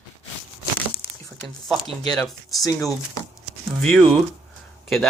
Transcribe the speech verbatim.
If I can fucking get a single view. Okay, that